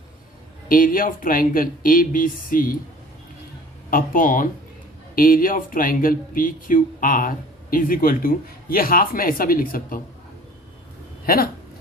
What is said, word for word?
area of triangle A B C upon area of triangle P Q R is equal to, ये half में ऐसा भी लिख सकता हूँ, है ना,